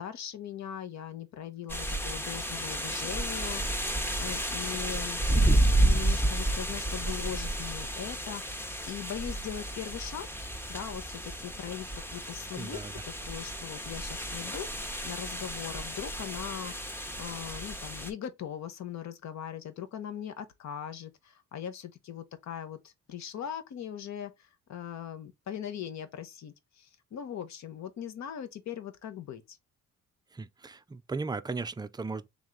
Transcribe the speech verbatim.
старше меня, я не проявила вот такого должного уважения, вот, и немножко высказала, что гложет мне это, и боюсь сделать первый шаг, да, вот все-таки проявить какую-то Да, словечко да. такое, что вот я сейчас пойду на разговор, а вдруг она а, ну, там, не готова со мной разговаривать, а вдруг она мне откажет, а я все-таки вот такая вот пришла к ней уже э, повиновение просить. Ну, в общем, вот не знаю теперь вот как быть. Хм. Понимаю, конечно, это может